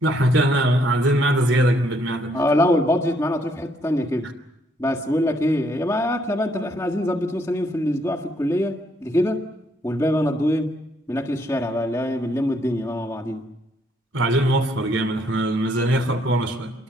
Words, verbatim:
لا احنا كده عايزين معدة زيادة جنب المعدة. اه لا، والبادجت معانا هتروح في حته تانيه كده. بس بقول لك ايه، هي بقى اكله بقى، انت احنا عايزين نظبط مثلا يوم في الاسبوع في الكليه لكده، والباقي بقى نضوي ايه من اكل الشارع بقى، اللي هي بنلم الدنيا بقى مع بعضين. عايزين نوفر جامد، احنا الميزانية خربانة شوية.